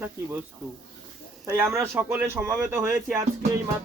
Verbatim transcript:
কি বস্তু। তাই আমরা সকলে সমবেত হয়েছি আজকে এই